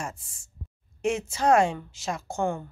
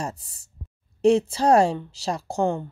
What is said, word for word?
hearts. A time shall come